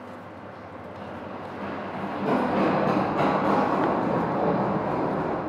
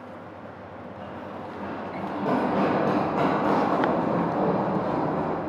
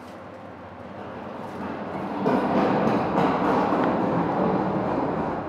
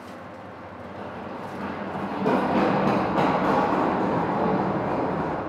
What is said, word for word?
(no speech)